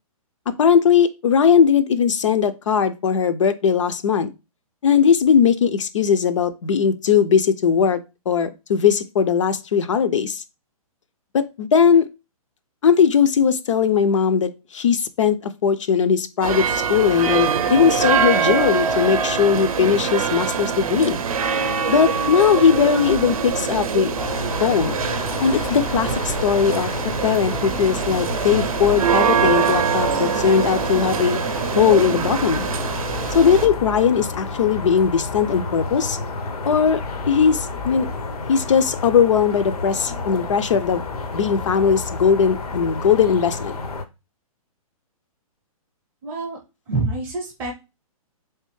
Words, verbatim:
Apparently, Ryan didn't even send a card for her birthday last month, and he's been making excuses about being too busy to work or to visit for the last three holidays. But then Auntie Josie was telling my mom that she spent a fortune on his private schooling and even sold her jewelry to make sure he finished his master's degree. But now he barely even picks up the phone. And it's the classic story of a parent who feels like they poured everything into a cup that turned out to have a hole in the bottom. So do you think Ryan is actually being distant on purpose? Or he's I mean he's just overwhelmed by the press and the pressure of the being family's golden I mean golden investment? Well, I suspect